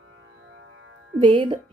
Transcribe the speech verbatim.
वेद